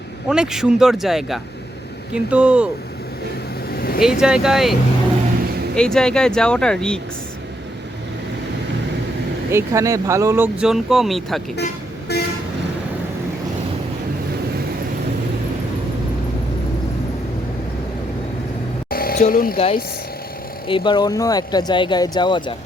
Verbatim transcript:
অনেক সুন্দর জায়গা, কিন্তু এই জায়গায় এই জায়গায় যাওয়াটা রিস্ক। এইখানে ভালো লোকজন কমই থাকে। চলুন গাইস, এবার অন্য একটা জায়গায় যাওয়া যাক।